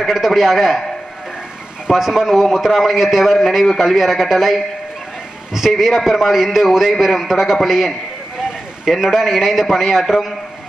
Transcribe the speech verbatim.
அடுத்தபடியாக பசும்பன் ஓ முத்துராமலிங்க தேவர் நினைவு கல்வி அறக்கட்டளை ஸ்ரீ வீரப்பெருமாள் இந்து உதவி பெறும் தொடக்கப்பள்ளியின் என்னுடன் இணைந்து பணியாற்றும்